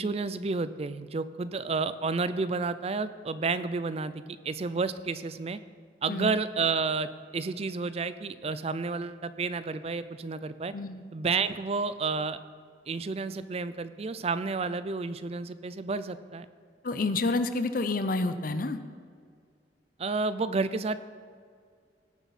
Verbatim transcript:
Insurance भी होते हैं जो खुद अ, ओनर भी बनाता है और बैंक भी बनाती है कि ऐसे वर्स्ट केसेस में अगर हुँ, अ, ऐसी चीज़ हो जाए कि अ, सामने वाला पे ना कर पाए या कुछ ना कर पाए, हुँ, तो बैंक वो अ, इंश्योरेंस से क्लेम करती है और सामने वाला भी वो इंश्योरेंस से पैसे भर सकता है। तो इंश्योरेंस की भी तो ईएमआई होता है ना? अ, वो घर के साथ